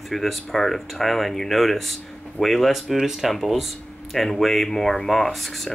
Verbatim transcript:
through this part of Thailand, you notice way less Buddhist temples and way more mosques.